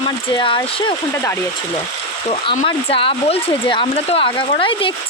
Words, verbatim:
আমার যা এসে ওখানটা দাঁড়িয়েছিল। তো আমার যা বলছে যে আমরা তো আগাগোড়াই দেখছি